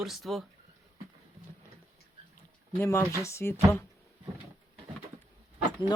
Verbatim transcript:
Дурство. Нема вже світла.